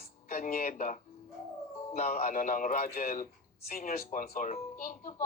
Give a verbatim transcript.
Cañeda ng ano ng Ragel Senior Sponsor.